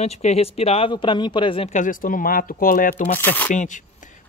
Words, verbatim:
porque é respirável. Para mim, por exemplo, que às vezes estou no mato, coleto uma serpente